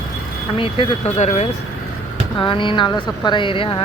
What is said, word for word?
आम्ही इथेच येतो दरवेळेस आणि नालासोपारा एरिया